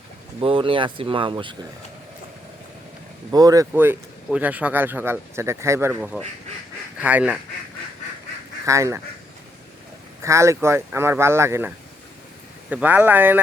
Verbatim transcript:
বউ নিয়ে আসছি মহা মুশকিল। বউরে কই ওইটা সকাল সকাল সেটা খাইবার বহ, খায় না খায় না খালি কয় আমার ভাল লাগে না, তো ভাল লাগে না।